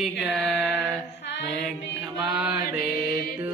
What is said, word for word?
Happy birthday to